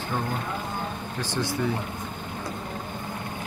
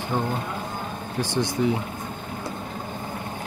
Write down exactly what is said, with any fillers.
So this is the